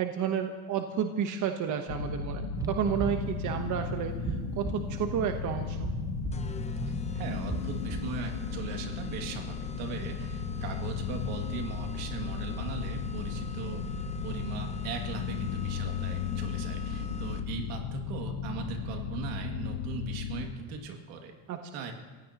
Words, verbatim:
এক ধরনের অদ্ভুত বিস্ময় চলে আসে আমাদের মনে। তখন মনে হয় কি যে আমরা আসলে কত ছোট একটা অংশ। হ্যাঁ, অদ্ভুত বিস্ময় চলে আসাটা বেশ স্বাভাবিক। তবে কাগজ বা বল দিয়ে মহাবিশ্বের মডেল বানালে পরিচিত পরিমাপ এক লাফে কিন্তু বিশালতায় চলে যায়। তো এই পার্থক্য আমাদের কল্পনায় নতুন বিস্ময় কিন্তু যোগ করে। আচ্ছা।